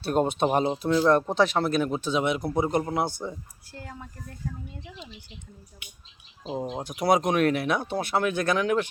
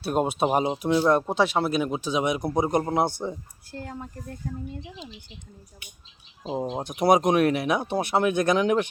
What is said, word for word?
আর্থিক অবস্থা ভালো, তুমি কোথায় স্বামী কিনে ঘুরতে যাবে এরকম পরিকল্পনা আছে? সে আমাকে যেখানে নিয়ে যাবে আমি সেখানেই যাব। ও আচ্ছা, তোমার কোনো ই নাই না, তোমার স্বামী যেখানে নেবে